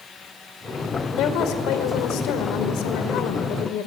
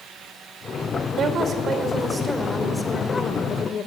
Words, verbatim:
There was quite a little stir among the summer parliament of the year